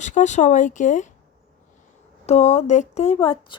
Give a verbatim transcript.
নমস্কার সবাইকে। তো দেখতেই পাচ্ছ